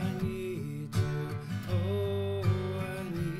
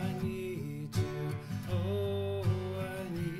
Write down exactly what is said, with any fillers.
I need you. Oh, I need